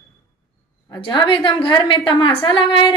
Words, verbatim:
जब एकदम घर में तमाशा लगाए